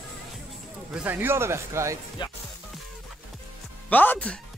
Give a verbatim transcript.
We zijn nu al de weg kwijt. Ja. Wat?